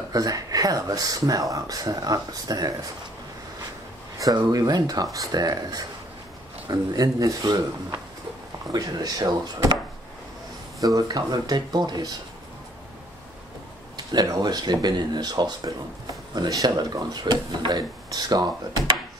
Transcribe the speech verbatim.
There's a hell of a smell upstairs. So we went upstairs, and in this room, which is a Shell's room, there were a couple of dead bodies. They'd obviously been in this hospital when the shell had gone through it and they'd scarpered.